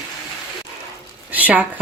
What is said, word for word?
શાક